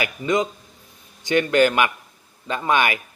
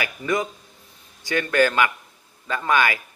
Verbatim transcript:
Nước trên bề mặt đã mài